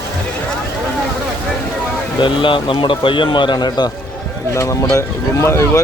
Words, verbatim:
ഇതെല്ലാം നമ്മുടെ പയ്യന്മാരാണ് കേട്ടോ. എല്ലാം നമ്മുടെ ഇവ